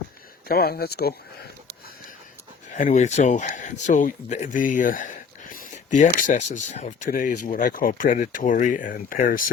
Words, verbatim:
Come on, let's go. Anyway, so so the the, uh, the excesses of today is what I call predatory and parasitic.